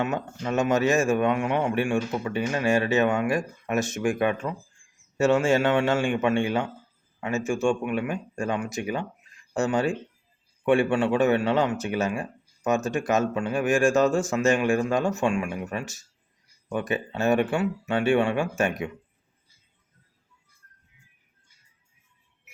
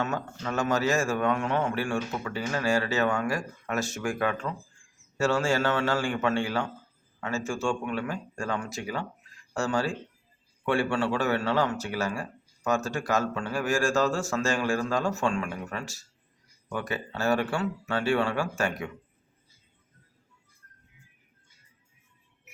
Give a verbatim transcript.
நம்ம நல்ல மாதிரியாக இதை வாங்கணும் அப்படின்னு விருப்பப்பட்டீங்கன்னா நேரடியாக வாங்க, அழைச்சிட்டு போய் காட்டுறோம். இதில் வந்து என்ன வேணாலும் நீங்கள் பண்ணிக்கலாம். அனைத்து தோப்புங்களுமே இதில் அமைச்சிக்கலாம். அது மாதிரி கோழி பண்ணை கூட வேணுனாலும் அமைச்சிக்கலாங்க. பார்த்துட்டு கால் பண்ணுங்கள். வேறு ஏதாவது சந்தேகங்கள் இருந்தாலும் ஃபோன் பண்ணுங்கள் ஃப்ரெண்ட்ஸ். ஓகே, அனைவருக்கும் நன்றி, வணக்கம், தேங்க்யூ.